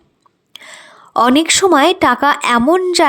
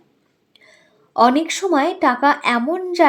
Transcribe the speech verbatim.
অনেক সময় টাকা এমন